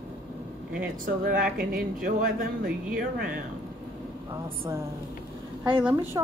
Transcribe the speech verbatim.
and so that I can enjoy them the year round. Awesome. Hey, let me show